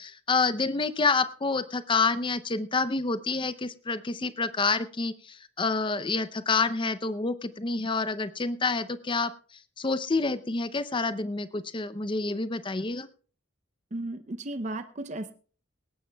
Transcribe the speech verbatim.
अ, दिन में क्या आपको थकान या चिंता भी होती है किस प्र किसी प्रकार की अ, या थकान है तो वो कितनी है? और अगर चिंता है तो क्या आप सोचती रहती हैं क्या सारा दिन में कुछ? मुझे ये भी बताइएगा। उम, जी, बात कुछ ऐस